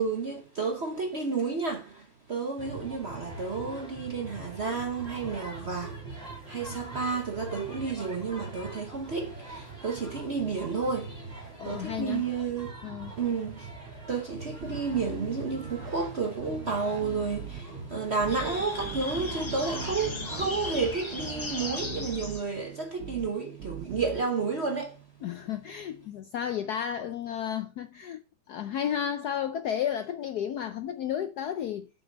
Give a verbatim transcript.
Ừ, như tớ không thích đi núi nha. Tớ ví dụ như bảo là tớ đi lên Hà Giang hay Mèo Vạc hay Sapa, thực ra tớ cũng đi rồi nhưng mà tớ thấy không thích. Tớ chỉ thích đi biển thôi. Tớ thích hay đi ừ. Ừ. Tớ chỉ thích đi biển, ví dụ như Phú Quốc rồi Vũng Tàu rồi Đà Nẵng các thứ, chứ tớ lại không không hề thích đi núi. Nhưng mà nhiều người lại rất thích đi núi, kiểu bị nghiện leo núi luôn đấy. Sao vậy ta? Ừ, uh, hay ha, sao có thể là thích đi biển mà không thích đi núi? Tớ thì